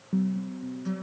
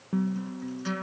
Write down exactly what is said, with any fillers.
(no speech)